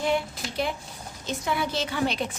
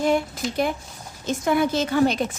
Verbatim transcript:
है, ठीक है। इस तरह की एक हम एक